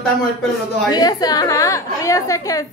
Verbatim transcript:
Estamos el pelo los dos ahí. Fíjese, ajá, fíjese que